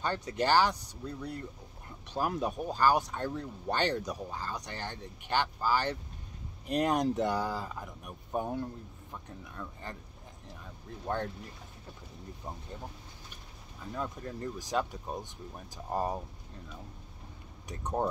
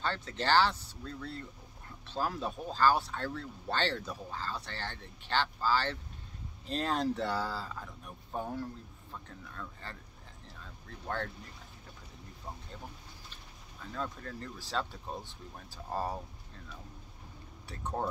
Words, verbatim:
piped the gas. We re-plumbed the whole house. I rewired the whole house. I had a cat five and uh, I don't know, phone. We fucking I added, you know, I rewired. New, I think I put a new phone cable. I know I put in new receptacles. We went to all, you know, decor.